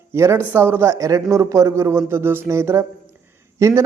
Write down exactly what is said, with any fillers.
ಎರಡು ಸಾವಿರದ ಎರಡು ನೂರು ರೂಪಾಯಿವರೆಗೂ ಇರುವಂಥದ್ದು ಸ್ನೇಹಿತರೆ. ಇಂದಿನ